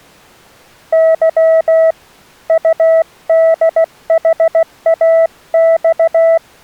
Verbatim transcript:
(no speech)